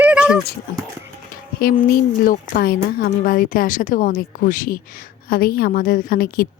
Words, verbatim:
খেলছিলাম। এমনি লোক পায় না, আমি বাড়িতে আসাতেও অনেক খুশি। আর এই আমাদের এখানে কীর্তন